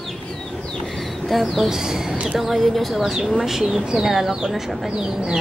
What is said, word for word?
Tapos, ito ngayon yung sa washing machine. Sinalala ko na siya kanina.